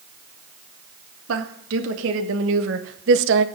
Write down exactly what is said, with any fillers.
Buck duplicated the maneuver, this time